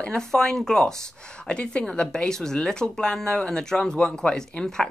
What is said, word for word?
in a fine gloss. I did think that the bass was a little bland though, and the drums weren't quite as impactful